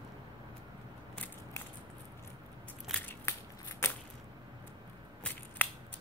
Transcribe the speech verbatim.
(no speech)